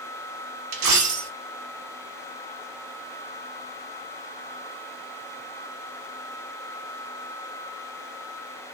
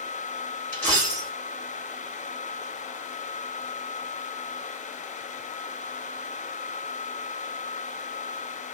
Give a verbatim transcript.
(no speech)